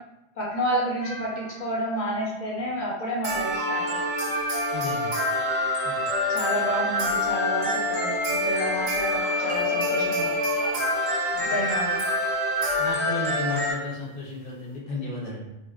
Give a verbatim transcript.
పక్కన వాళ్ళ గురించి పట్టించుకోవడం మానేస్తేనే అప్పుడే మా లైఫ్ స్టార్ట్ అవుతుంది. అదేనండి. హ్మ్. చాలా బాగుందండి. చాలా బా చెప్పారు. మీతో ఇలా మాట్లాడడం చాలా సంతోషంగా ఉంది. ధన్యవాదాలు. నాకు కూడా మీతో మాట్లాడడం సంతోషంగా ఉందండి. ధన్యవాదాలండి.